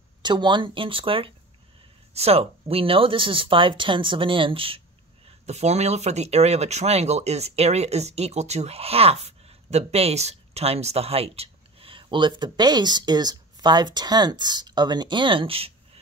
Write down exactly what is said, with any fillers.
to one inch squared? So, we know this is five tenths of an inch. The formula for the area of a triangle is area is equal to half the base times the height. Well, if the base is five tenths of an inch,